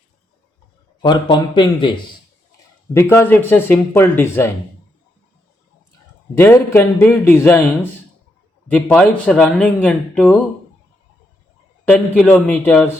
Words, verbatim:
for pumping this, because it's a simple design. There can be designs, the pipes running into ten kilometers